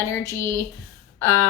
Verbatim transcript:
energy. Um,